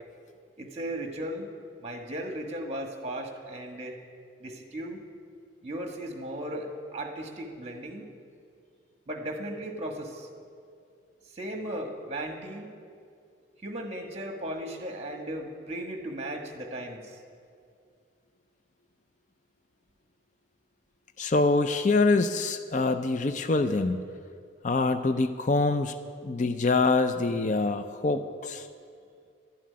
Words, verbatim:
It's a ritual. My gel ritual was fast and deceptive. Yours is more artistic blending, but definitely process. Same uh, vanity, human nature polished and uh, preened to match the times. So here is uh, the ritual then. Uh, to the combs, the jars, the uh, hopes.